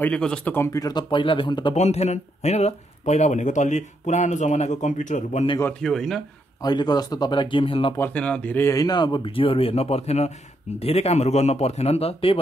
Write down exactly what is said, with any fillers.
अहिलेको जस्तो कम्प्युटर त पहिलादेखि त बन्थेनन् हैन र पहिला भनेको त अलि पुरानो जमानाको कम्प्युटरहरू बन्ने गर्थ्यो हैन अहिलेको जस्तो तपाईलाई गेम खेल्न पर्थेन धेरै हैन अब भिडियोहरू हेर्न पर्थेन धेरै कामहरू गर्न पर्थेन नि त त्यही